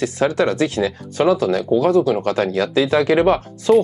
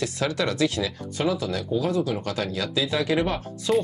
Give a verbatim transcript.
設されたらぜひね、その後ね、ご家族の方にやっていただければ、双